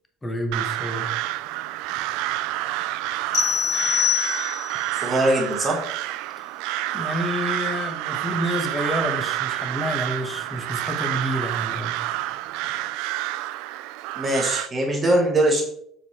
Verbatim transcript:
Prohibition. صغيرة جدا صح؟ يعني المفروض إن هي صغيرة، مش مش حجمها، يعني مش مش مساحتها كبيرة يعني. ماشي، هي مش دولة من دول الش...